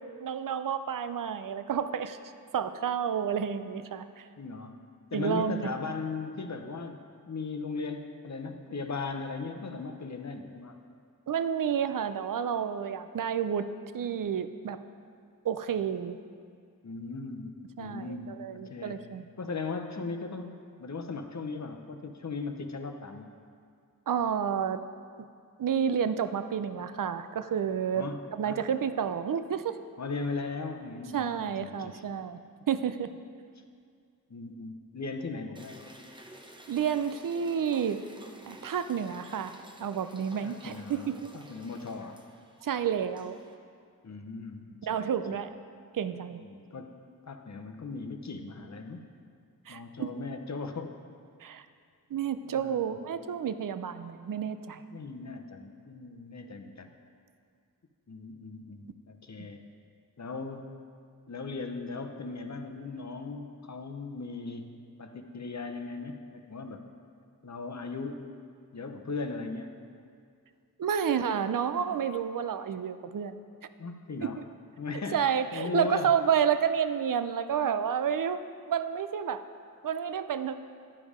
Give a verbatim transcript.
น้อง ๆ ม.ปลายใหม่ แล้วก็ไป สอบเข้า อะไรอย่างงี้ค่ะ จริงเหรอ? แต่มันมีสถาบันที่แบบว่ามีโรงเรียน อะไรนะ พยาบาล อะไรเงี้ย ก็สามารถไปเรียนได้นี่ใช่เปล่า? มันมีค่ะ แต่ว่าเราอยากได้วุฒิที่แบบโอเค อืม ใชอ่ ืม ก็เลย โอเค ก็เลยเขียน ก็แสดงว่าช่วงนี้ก็ต้อง หมายถึงว่าสมัครช่วงนี้เปล่า? เพราะว่าช่วงนี้มันทิ้งแค่รอบ สาม แล้ว เอ่อ นี่เรียนจบมาปี หนึ่ง แล้วค่ะ ก็คืออ๋อ กำลังจะขึ้นปี สอง อ๋อ เรียนไปแล้ว อืม ใช่ค่โอเะ ค ๆ ใช่ อืม ๆ เรียนที่ไหนบอกได้ไหม? เรียนที่ภาคเหนือค่ะ เอาแบบนี้ไหม? ภาคเหนือ ภาคเหนือ มช. เหรอ? ใช่แล้ว อืม เดาถูกด้วย เก่งจัง อืม ก็ภาคเหนือมันก็มีไม่กี่มหาลัยมั้ง มอ ชอ แม่โจ้ แม่โจ้ เออ แม่โจ้มีพยาบาลไหม? ไม่แน่ใจ ไม่น่าจะ ไม่แน่ใจเหมือนกัน อืม ๆ ๆ โอเค แล้ว แล้วเรียนแล้วเป็นไงบ้าง? รุ่นน้องเขามีปฏิกิริยายังไงไหม? หมายถึงว่าแบบเราอายุเยอะกว่าเพื่อน อะไรเงี้ย ไม่ค่ะ น้องเขาก็ไม่รู้ว่าเราอายุเยอะกว่าเพื่อน อ้าว จริงเหรอ? ทำไมอะ? ใช่ ทำไมไม่เรราู้ก็เอข้าะ? ไป แล้วก็เนียน ๆ แล้วก็แบบว่า เฮ้ย มันไม่ใช่แบบ มันไม่ได้เป็น